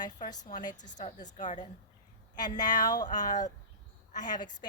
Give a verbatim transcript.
I first wanted to start this garden, and now uh, I have expanded